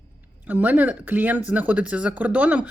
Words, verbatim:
У мене клієнт знаходиться за кордоном,